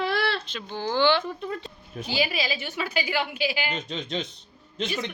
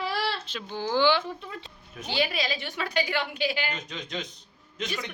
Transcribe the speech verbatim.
ಶುಭು ಏನ್ರಿ ಎಲ್ಲ ಜ್ಯೂಸ್ ಮಾಡ್ತಾ ಇದ್ದೀರಾ ಅವ್ನಿಗೆ? Juice juice juice juice